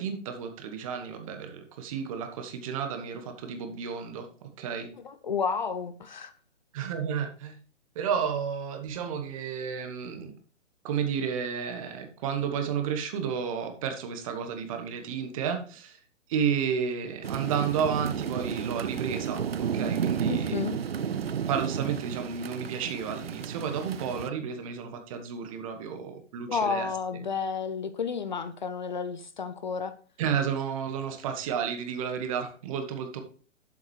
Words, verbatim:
Tinta fu a tredici anni, vabbè, per così con l'acqua ossigenata mi ero fatto tipo biondo, okay? Wow! Però diciamo che, mhmm, come dire, quando poi sono cresciuto ho perso questa cosa di farmi le tinte, e andando avanti poi l'ho ripresa, okay, quindi Mh-mh. paradossalmente diciamo non mi piaceva all'inizio, poi dopo un po' l'ho ripresa e me li sono fatti azzurri, proprio blu Oh, celeste. belli, quelli mi mancano nella lista ancora. Eh, sono sono spaziali, ti dico la verità, molto, molto